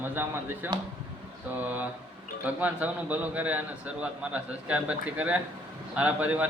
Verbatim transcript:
મજામાં જશો તો ભગવાન સૌનું ભલું કરે અને શરૂઆત મારા સબસ્ક્રાઈબરથી કરે, મારા પરિવાર